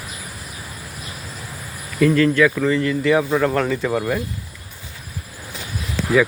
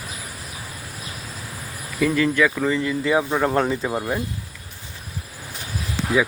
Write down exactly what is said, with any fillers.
Engine যে কোনো engine দিয়ে আপনারা মাল নিতে পারবেন। যে